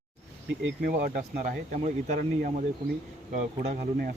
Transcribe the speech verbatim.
ही एकमेव अट असणार आहे, त्यामुळे इतरांनी यामध्ये कोणी खोडा घालू नये